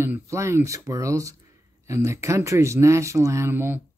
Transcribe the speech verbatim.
and flying squirrels, and the country's national animal